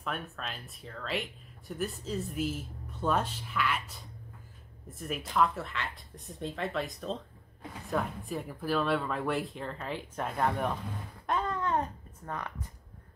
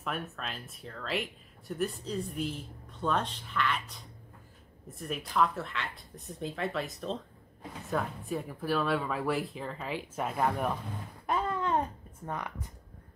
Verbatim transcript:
fun friends here, right? So this is the plush hat. This is a taco hat. This is made by Beistel. So I can see if I can put it on over my wig here, right? So I got a little, ah, it's not.